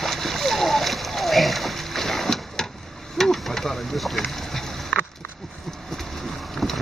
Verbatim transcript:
Ooh, I thought I missed it.